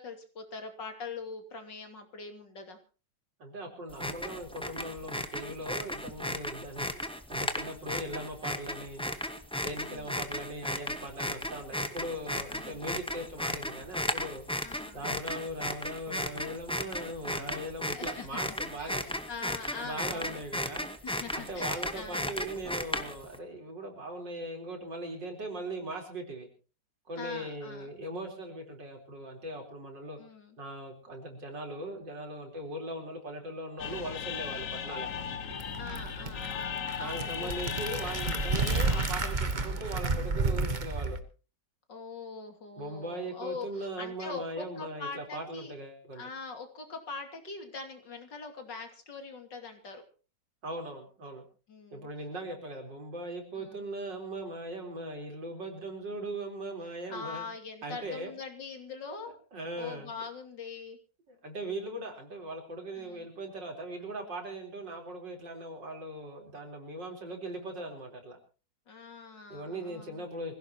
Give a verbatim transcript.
కలిసిపోతారా? పాటలు ప్రమేయం అప్పుడేముండదా? అంటే అప్పుడు నార్మల్‌గా కుటుంబంలో టీవీలో ఇట్లాంటి అది అంటే చిన్నప్పుడు ఎల్లమ్మ పాటలని, దేనికిరమ్మ పాటలని, అయ్యప్ప పాటలని వస్తా ఉన్నాయి. ఇప్పుడు అంటే మ్యూజిక్ టేస్ట్ మారింది గానీ అప్పుడు రామ రామ రామ రామ రామేలమ్మ ఓ రామేలమ్మ ఇట్లా మాటలు బాగా ఆ! ఆ! బాగా ఉండేవి గదా! అంటే వాళ్ళతో పాటు ఇవి నేను అరే! ఇవి గూడా బాగున్నాయే. ఇంకోటి మళ్ళీ ఇదంటే మళ్ళీ మాస్ బీట్ ఇవి. ఆ! కొన్ని ఆ! ఎమోషనల్ బీట్ ఉంటాయి. అప్పుడు అంటే అప్పుడు మనోళ్ళు హ్మ్. ఆహ్, అంత జనాలు, జనాలు అంటే ఊర్లో ఉన్నోళ్ళు, పల్లెటూరులో ఉన్నోళ్ళు వలసెళ్ళేవాళ్ళు పట్టణాలకి. ఆ! ఆ! ఆ! దానికి సంబంధించి వాళ్ళు నిజంగానే ఆ పాటలు పెట్టుకుంటూ వాళ్ళ ప్రకృతిని ఊహించుకునేవాళ్ళు. ఓహో! ఓహ్! బొంబాయికొతున్న అమ్మ అంటే ఒక్కొక్క మాయమ్మ ఇట్లా పాటకి పాటలుంటాయి గదా! ఆ! కొన్ని. ఒక్కొక్క పాటకి దాని వెనకాల ఒక బ్యాక్ స్టోరీ ఉంటదంటారు. అవునవును. అవును. హ్మ్. ఇప్పుడు నేను ఇందాక చెప్పా గదా! హ్మ్. బొంబాయిపోతున్న అమ్మ మాయమ్మ ఇల్లు భద్రం జూడు అమ్మ ఆ! మాయమ్మ ఎంత అంటే అర్థం ఉందండి ఇందులో. ఓహ్! ఆ! బాగుంది. అంటే వీళ్ళు గూడా అంటే వాళ్ళ కొడుకు హ్మ్. వెళ్ళిపోయిన తర్వాత వీళ్ళు గూడా ఆ పాట వింటూ నా కొడుకు ఇట్లా అన్న వాళ్ళు దాంట్లో మీమాంసలోకి ఎళ్ళిపోతారనమాట అట్లా. ఆ! ఇవన్నీ నేను ఆ! చిన్నప్పుడు